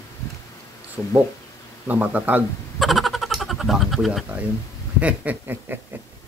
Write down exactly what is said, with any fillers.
subok na matatag. Bangko yata yun.